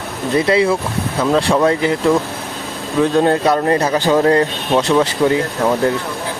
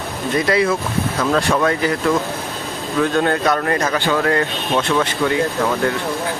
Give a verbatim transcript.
যেটাই হোক, আমরা সবাই যেহেতু প্রয়োজনের কারণে ঢাকা শহরে বসবাস করি, আমাদের